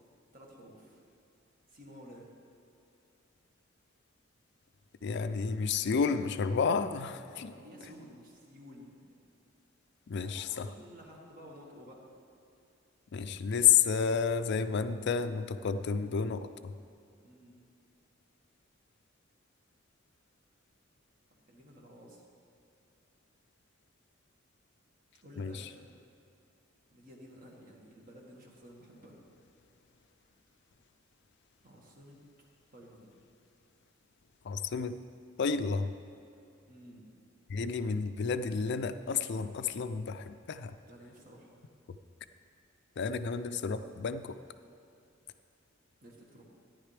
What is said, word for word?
Darauf. Simone. يعني مش سيول، مش أربعة. لا، هي سيول مش سيول. مش صح. فاضل هبد بقى ونطقه بقى. مش لسه زي ما أنت متقدم بنقطة. مم. محتاجين الغواصة. قول لي بلد. ماشي. المدينة دي أنا يعني البلد دي أنا شخصيا بحبها. عاصمة تايلاند. عاصمة تايلاند. مم. هي لي من البلاد اللي أنا أصلا أصلا بحبها. أنا نفسي أروحها. لا، أنا كمان نفسي أروح بانكوك. نفسك تروح.